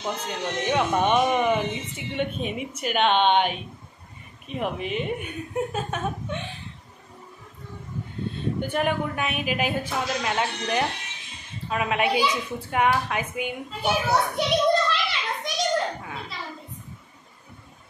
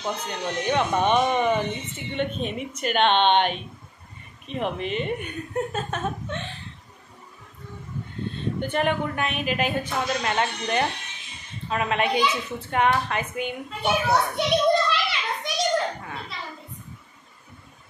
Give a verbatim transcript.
কসমের বলে এ বাবা লিপস্টিকগুলো খেয়ে নিচ্ছে রাই কি হবে তো চলো গুড নাইট এটাই হচ্ছে আমাদের মেলা ঘুরে আমরা মেলায় খেয়েছি ফুচকা আইসক্রিম পপকর্ন হ্যাঁ